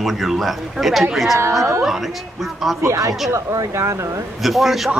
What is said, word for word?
on your left integrates hydroponics with aquaculture. The fish